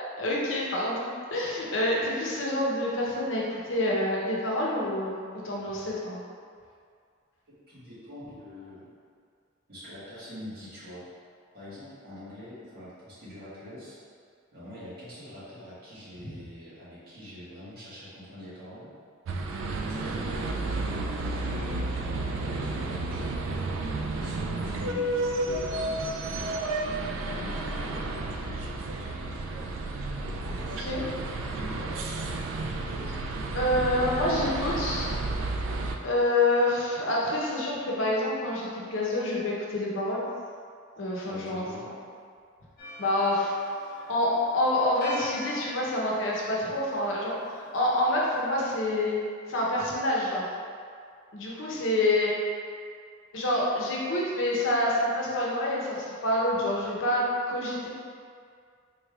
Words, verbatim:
OK, pardon. Heu, tu es plus ce genre de personne à écouter, heu, les paroles ou ou t'ambiancer devant? En fait, tout dépend de de ce que la personne dit, tu vois? Par exemple, en anglais, enfin, pour ce qui est du rap U S, heu, moi, il y a qu'un seul rappeur à qui j'ai avec qui j'ai vraiment cherché à comprendre les paroles. Il s'appelle Kendrick Lamar. Et ses refrains, ils sont magnifiques, incroyables. OK. Heu, moi j'écoute. Heu, après c'est sûr que par exemple quand j'écoute Gazo, je vais pas écouter les paroles. Heu, enfin Ouais, je vois, je genre vois. bah, en en en vrai ce qu'il dit, tu vois, ça m'intéresse pas trop, enfin genre en en mode pour moi c'est c'est un personnage genre. Du coup c'est genre j'écoute mais ça ça me passe par une oreille et ça ressort par l'autre, genre je vais pas cogiter.